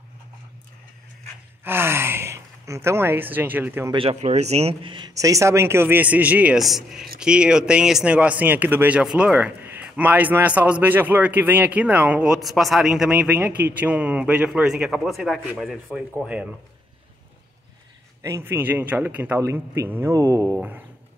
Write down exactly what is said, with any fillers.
Ai, então é isso, gente. Ele tem um beija-florzinho. Vocês sabem que eu vi esses dias que eu tenho esse negocinho aqui do beija-flor, mas não é só os beija-flor que vem aqui, não. Outros passarinhos também vêm aqui. Tinha um beija-florzinho que acabou de sair daqui, mas ele foi correndo. Enfim, gente, olha o quintal limpinho.